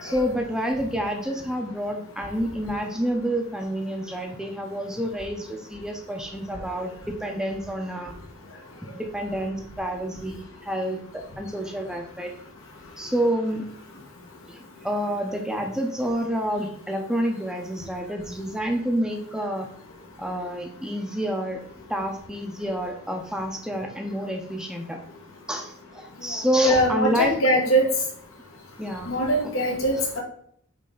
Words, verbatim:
So, but while the gadgets have brought unimaginable convenience, right, they have also raised serious questions about dependence on uh, dependence, privacy, health, and social life, right? So, uh, the gadgets or um, electronic devices, right? It's designed to make uh, uh, easier task easier, uh, faster, and more efficient. So, The modern unlike gadgets, yeah, modern gadgets